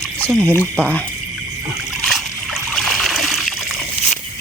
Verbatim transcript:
ซึ่งเห็นป่า